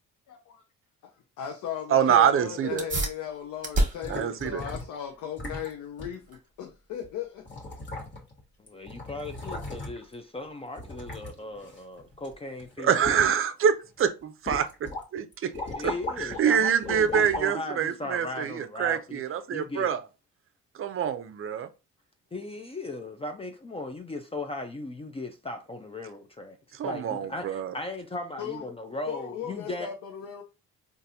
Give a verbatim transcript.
I saw. Oh no, I didn't see that. that I didn't see so that. I saw cocaine and reefer. Well, you probably should, because his, his son Marcus is a uh, uh, cocaine fiend. Fired. Yeah, you did that yesterday. Smith he a crackhead. I said, bro, come on, bro. He is. I mean, come on. You get so high, you you get stopped on the railroad tracks. Come like, on, I, bro. I ain't talking about you on the road. Who, who you got stopped on the railroad?